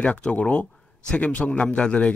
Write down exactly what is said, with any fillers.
대략적으로 세겜성 남자들에게